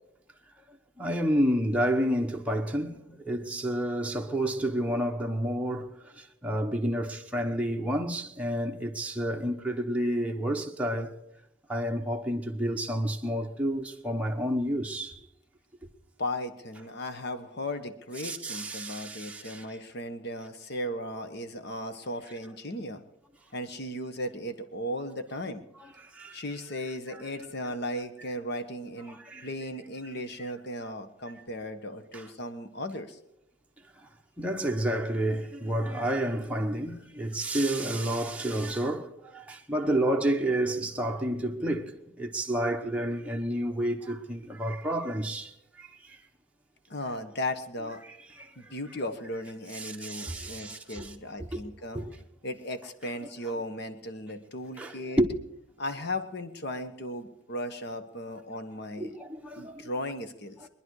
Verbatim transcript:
I am diving into Python. It's uh, supposed to be one of the more uh, beginner friendly ones, and it's uh, incredibly versatile. I am hoping to build some small tools for my own use. Python. I have heard great things about it. Uh, My friend uh, Sarah is a software engineer and she uses it all the time. She says it's uh, like uh, writing in plain English uh, uh, compared to some others. That's exactly what I am finding. It's still a lot to absorb, but the logic is starting to click. It's like learning a new way to think about problems. Uh, that's the beauty of learning any new uh, skill, I think. Uh, it expands your mental toolkit. I have been trying to brush up uh, on my drawing skills.